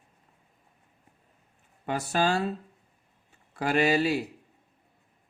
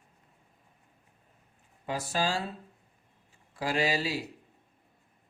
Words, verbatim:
પસંદ કરેલી